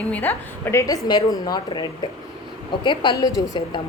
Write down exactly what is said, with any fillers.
మీద, but it is maroon not red. Okay, పళ్ళు చూసేద్దాం.